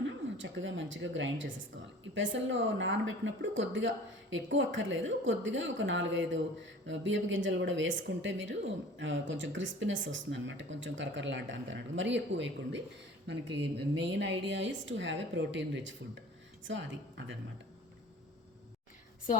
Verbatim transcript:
చక్కగా మంచిగా గ్రైండ్ చేసేసుకోవాలి. ఈ పెసల్లో నానబెట్టినప్పుడు కొద్దిగా ఎక్కువ అక్కర్లేదు, కొద్దిగా ఒక నాలుగైదు బియ్యపు గింజలు కూడా వేసుకుంటే మీరు కొంచెం క్రిస్పీనెస్ వస్తుంది అనమాట, కొంచెం కరకరలాడడానికి అన్నట్టు. మరీ ఎక్కువ వేయకండి. మనకి main idea is to have a protein rich food. So అది అదనమాట. సో